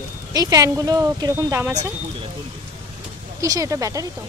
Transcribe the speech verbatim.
এই ফ্যানগুলো কিরকম দাম আছে? কিসে এটা, ব্যাটারি তো?